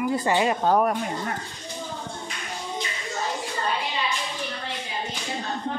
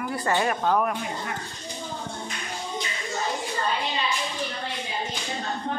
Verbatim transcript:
cứใส่กระเป๋าไม่เห็นอ่ะ